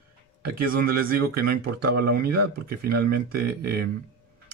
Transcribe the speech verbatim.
Aquí es donde les digo que no importaba la unidad, porque finalmente eh,